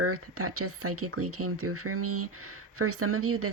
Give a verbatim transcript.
that just psychically came through for me. For some of you, this